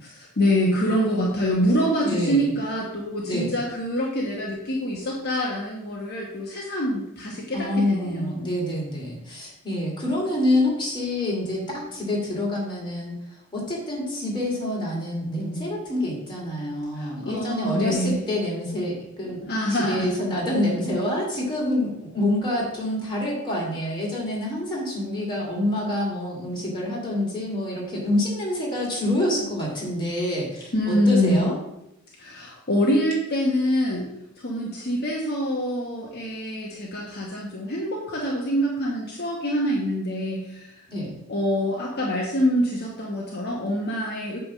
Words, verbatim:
네. 그런 것 같아요. 물어봐 네. 주시니까 또 네. 진짜 '그렇게 내가 느끼고 있었다.'라는 거를 또 새삼 다시 깨닫게 어 되네요. 네네네. 예. 그러면은 혹시 인제 딱 집에 들어가면은 어쨌든 집에서 나는 냄새 같은 게 있잖아요. 예전에 어 어렸을 네. 때 냄새 그 아하. 집에서 나던 냄새와 지금 뭔가 좀 다를 거 아니에요. 예전에는 항상 준비가 엄마가 뭐 음식을 하든지 뭐 이렇게 음식 냄새가 주로였을 것 같은데 어떠세요? 음. 어릴 때는 저는 집에서의 제가 가장 좀 행복하다고 생각하는 추억이 하나 있는데 네. 어 아까 말씀 주셨던 것처럼 엄마의